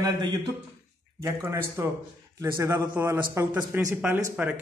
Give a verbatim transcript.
canal de YouTube. Ya con esto les he dado todas las pautas principales para que